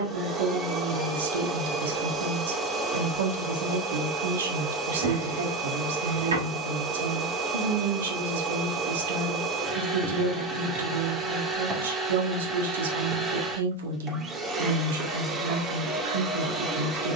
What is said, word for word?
Monitoring money and the savings of his complaints and thought he would make the occasion to see the headquarters and Lady Fourteen. He knew she was ready to be started and could hear the creaky door of her approach. He almost wished his mind could aim for him. Now she felt confident he could even lift the